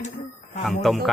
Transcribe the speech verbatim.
ทำต้มไก่